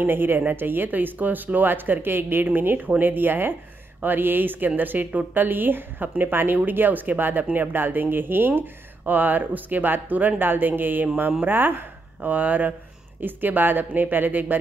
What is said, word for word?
नहीं रहना चाहिए। तो इसको स्लो आंच करके एक डेढ़ मिनट होने दिया है और ये इसके अंदर से टोटली अपने पानी उड़ गया। उसके बाद अपने अब डाल देंगे हींग और उसके बाद तुरंत डाल देंगे ये ममरा और इसके बाद अपने पहले तो एक बार